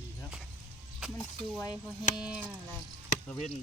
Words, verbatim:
มันสวยพอแห้งเลย